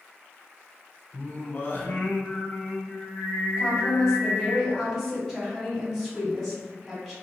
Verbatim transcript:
Compliments the very opposite to honey and sweetness have